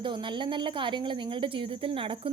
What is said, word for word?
നല്ല നല്ല കാര്യങ്ങൾ നിങ്ങളുടെ ജീവിതത്തിൽ നടക്കുന്നു